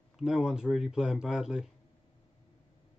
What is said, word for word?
No one's really playing badly.